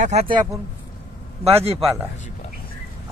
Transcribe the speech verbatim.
खाते आपण भाजीपाला